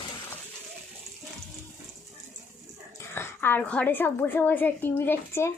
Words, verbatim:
আর ঘরে সব বসে বসে টিভি দেখছে।